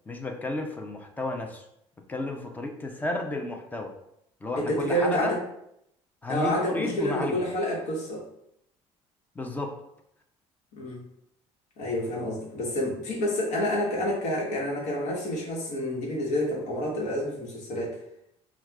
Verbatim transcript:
مش بتكلم في المحتوى نفسه، بتكلم في طريقة سرد المحتوى، اللي هو احنا انت كل بتحب حلقة عدد، اه هنجيب عدد مش ضيف اللي يبقى كل ونعالجه. حلقة بقصة. بالظبط. مم. ايوه فاهم قصدك، بس في بس انا انا ك- انا ك يعني انا كنفسي مش حاسس ان دي بالنسبه لي تبقى عمرها تبقى ازمه في المسلسلات.